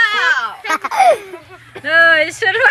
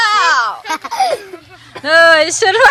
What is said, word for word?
เฮ้ยช่วย